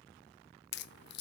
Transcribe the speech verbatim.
(no speech)